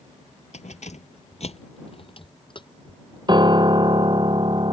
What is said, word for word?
(no speech)